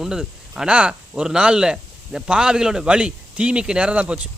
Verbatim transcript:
உண்டது. ஆனால் ஒரு நாளில் இந்த பாவிகளோட வழி தீமைக்கு நேரம் தான் போச்சு.